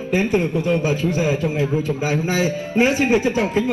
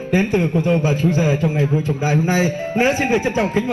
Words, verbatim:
đến từ cô dâu bà chú rể trong ngày vua chồng đại hôm nay. Nữa xin được trân trọng kính mời